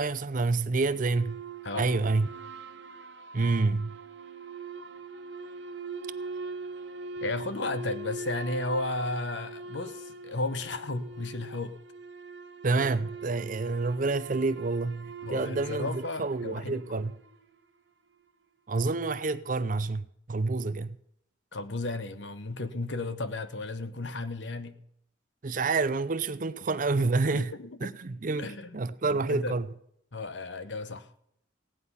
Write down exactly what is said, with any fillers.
ايوه صح، ده من ثدييات زينا. اه. ايوه ايوه. امم يعني خد وقتك بس، يعني هو بص هو مش الحوت مش الحوت. تمام، يعني ربنا يخليك والله. كده هو قدامنا الزرافة الزرافة ووحيد إجابة. القرن. اظن وحيد القرن عشان قلبوزة كده. قلبوزة يعني ما ممكن يكون كده، ده طبيعته، هو لازم يكون حامل يعني. مش عارف، انا كل شفتهم تخان قوي ف يمكن اختار وحيد عامة القرن. هو إجابة صح.